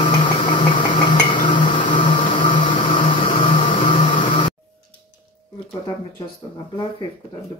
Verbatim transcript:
Wykładamy ciasto na blachę i wkładamy do